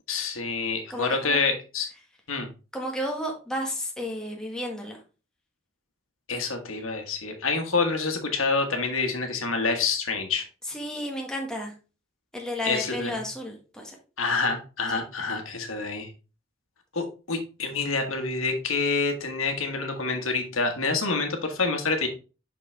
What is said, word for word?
Sí, Como que bueno tú que s mm, como que vos vas, eh, viviéndolo. eso te iba a decir. Hay un juego que no sé si has escuchado también de ediciones que se llama Life is Strange. Sí, me encanta. El de la del Ese velo de azul, puede ser. ajá, ajá, Sí. ajá, ese de ahí. Oh, uy, Emilia, me olvidé que tenía que enviar un documento ahorita. ¿Me das un momento, porfa? Y más tarde te